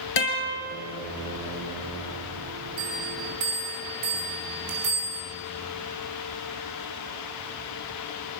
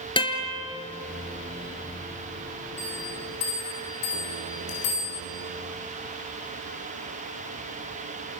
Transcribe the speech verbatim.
(no speech)